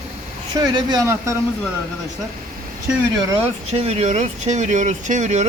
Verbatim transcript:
Şöyle bir anahtarımız var arkadaşlar. Çeviriyoruz, çeviriyoruz, çeviriyoruz, çeviriyoruz.